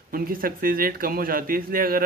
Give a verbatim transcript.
उनकी success rate कम हो जाती है। इसलिए अगर